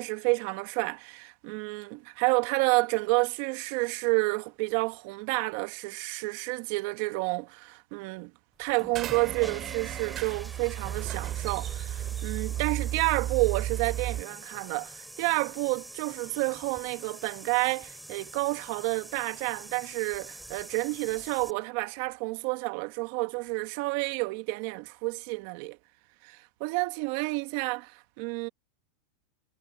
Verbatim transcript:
实非常的帅。嗯，还有它的整个叙事是比较宏大的史史诗级的这种，嗯，太空歌剧的叙事就非常的享受。嗯，但是第二部我是在电影院看的，第二部就是最后那个本该呃高潮的大战，但是呃整体的效果，它把杀虫缩小了之后，就是稍微有一点点出戏那里。我想请问一下，